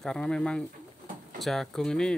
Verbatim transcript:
karena memang jagung ini